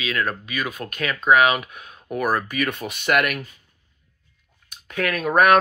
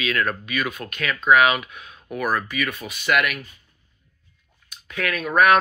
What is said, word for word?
being at a beautiful campground or a beautiful setting, panning around.